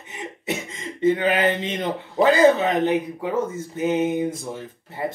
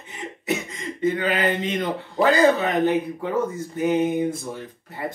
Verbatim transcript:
You know what I mean? Or whatever. Like, you've got all these pains, or perhaps